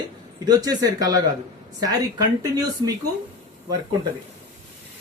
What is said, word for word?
ఇది వచ్చేసరికి అలా కాదు, శారీ కంటిన్యూస్ మీకు వర్క్ ఉంటది.